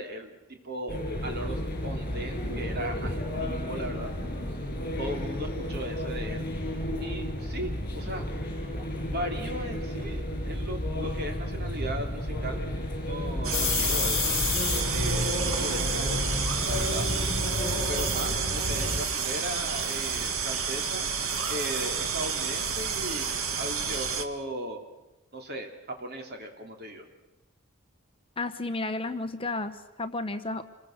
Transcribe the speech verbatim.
el tipo Anor Onten, que era antiguo, la verdad. Todo el mundo escuchó ese de él. Y sí, o sea, varío en sí en lo, lo que es nacionalidad musical. No, no digo eso, la verdad. Pero más, era francesa, eh, estadounidense y algún que otro, no sé, japonesa, que como te digo. Ah, sí, mira que las músicas japonesas